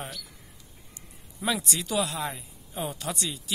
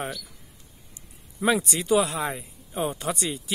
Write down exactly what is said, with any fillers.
呃，孟子多係哦，他是。